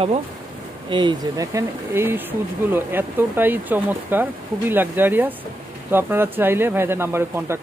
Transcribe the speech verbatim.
যাবো। এই যে দেখেন এই শুজগুলো এতটাই চমৎকার, খুবই লাক্সারিয়াস। তো আপনারা চাইলে ভাইদের নাম্বারে কন্ট্যাক্ট